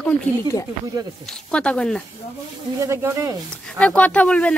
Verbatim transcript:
কোন কি লিখে কথা কন না কথা বলবে না।